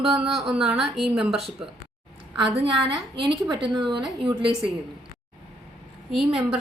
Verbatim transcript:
കൊണ്ടുവന്ന ഒന്നാണ് ഈ മെമ്പർഷിപ്പ്. അത് ഞാൻ എനിക്ക് പറ്റുന്നതുപോലെ യൂട്ടിലൈസ് ചെയ്യുന്നു. ഈ മെമ്പർ